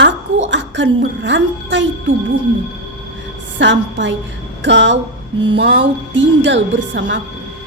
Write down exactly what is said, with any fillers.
Aku akan merantai tubuhmu sampai kau mau tinggal bersamaku.